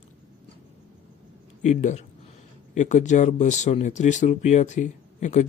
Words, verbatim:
ઈડર एक हज़ार बसो ने तीस रुपया थी एक